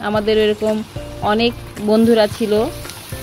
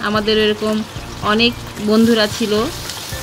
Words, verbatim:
আমাদের এরকম অনেক বন্ধুরা ছিল।